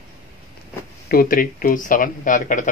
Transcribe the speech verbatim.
two three two seven. அதுக்கு அடுத்த